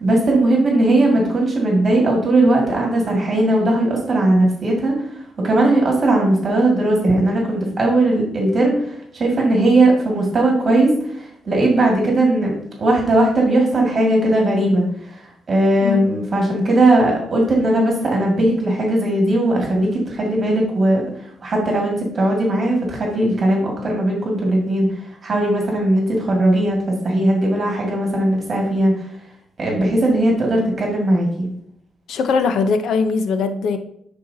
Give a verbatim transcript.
بس المهم ان هي ما تكونش متضايقه وطول الوقت قاعده سرحانه، وده هيأثر على نفسيتها وكمان هيأثر على مستواها الدراسي. لان انا كنت في اول الترم شايفه ان هي في مستوى كويس، لقيت بعد كده ان واحده واحده بيحصل حاجه كده غريبه. فعشان كده قلت ان انا بس انبهك لحاجه زي دي واخليكي تخلي بالك، وحتى لو انت بتقعدي معاها فتخلي الكلام اكتر ما بينكم انتوا الاتنين. حاولي مثلا ان انت تخرجيها تفسحيها، تجيبي لها حاجه مثلا نفسها فيها، بحيث ان هي تقدر تتكلم معاكي. شكرا لحضرتك قوي ميس بجد،